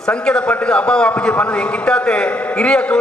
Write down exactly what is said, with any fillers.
ಸಂಖ್ಯೆದ ಪಟ್ಟಿಗೆ ಅಭಾವ ಆಪಜಿ ಪನ್ನದು ಹೆಂಗಿಟ್ಟಾತೆ ಹಿರಿಯ